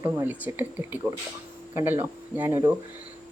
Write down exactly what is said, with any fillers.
ഒട്ടും വലിച്ചിട്ട് കെട്ടി കൊടുക്കാം. കണ്ടല്ലോ, ഞാനൊരു